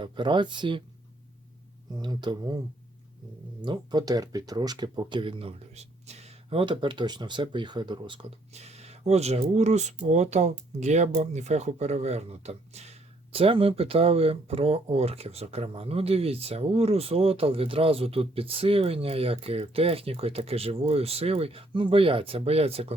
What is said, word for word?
операції, тому ну, потерпіть трошки, поки відновлюсь. Ну, тепер точно все, поїхає до розкладу. Отже, урус, отал, гебо і феху перевернута. Це ми питали про орків, зокрема. Ну, дивіться, урус, отал, відразу тут підсилення, як і технікою, так і живою силою. Ну, бояться, бояться